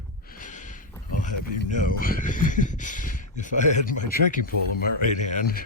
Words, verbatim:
I'll have you know, if I had my trekking pole in my right hand,